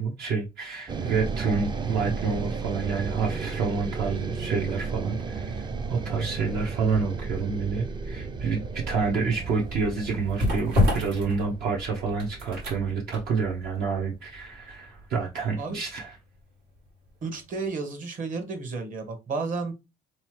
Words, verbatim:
Bu şey Webtoon, Light Novel falan, yani hafif roman tarzı şeyler falan. O tarz şeyler falan okuyorum. Beni bir, bir tane de üç boyutlu yazıcım var. Bir, biraz ondan parça falan çıkartıyorum. Öyle takılıyorum yani abi. Zaten Abi işte üç D yazıcı şeyleri de güzel ya. Bak bazen